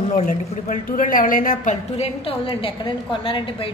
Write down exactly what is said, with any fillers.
ఉన్నోళ్ళండి. ఇప్పుడు పల్లెటూరు వాళ్ళు ఎవరైనా పల్లెటూరు ఏంటో అవునండి, ఎక్కడైనా కొన్నారంటే బయట